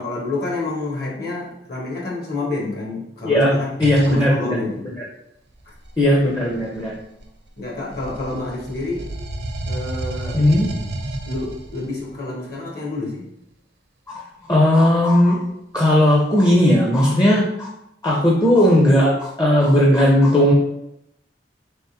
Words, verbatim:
Kalau dulu kan emang hype-nya ramenya kan sama band kan. Iya, iya benar benar benar. Iya benar benar benar. Nggak, kalau kalau Bang Hanif sendiri uh, hmm? lu lebih suka lagu sekarang atau yang dulu sih? Um, kalau aku gini ya, maksudnya aku tuh nggak uh, bergantung